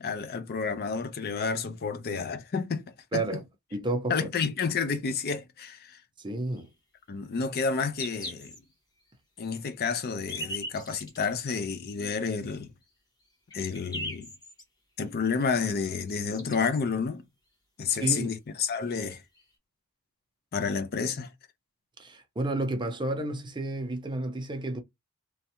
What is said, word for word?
al, al programador que le va a dar soporte a, Claro, y todo a la papá. inteligencia artificial. Sí, No queda más que, en este caso, de, de capacitarse y, y ver el, el, el problema desde, desde otro ángulo, ¿no? Hacerse sí. indispensable para la empresa. Bueno, lo que pasó ahora, no sé si viste la noticia que